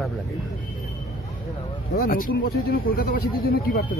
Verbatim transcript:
নতুন বছরের জন্য কলকাতাবাসীদের জন্য কি বার্তা?